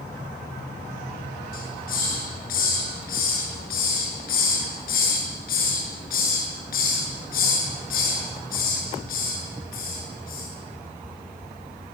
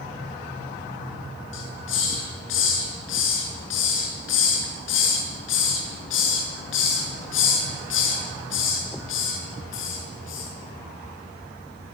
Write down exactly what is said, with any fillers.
(no speech)